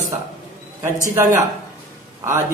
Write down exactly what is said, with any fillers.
ఖచ్చితంగా ఆ